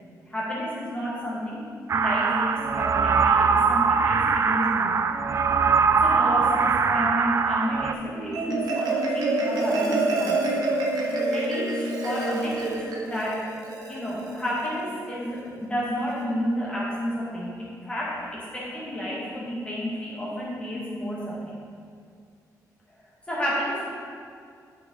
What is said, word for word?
Happiness is not something life gives, but it is something experience gives. So loss, disappointment, unmet expectations all shape how happiness forms. Studies or objectives that you know happiness is does not mean the absence of pain. In fact, expecting life to be pain free often creates more suffering. So happiness